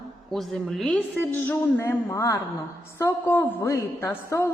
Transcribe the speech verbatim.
У землі сиджу немарно, соковита, солодка.